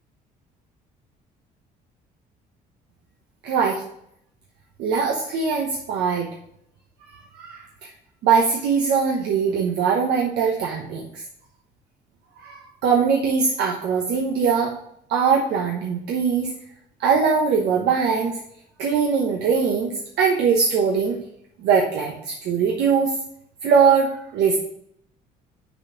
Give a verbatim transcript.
Right. Lastly, inspired by citizen led environmental campaigns. Communities across India are planting trees along river banks, cleaning drains, and restoring wetlands to reduce flood risk.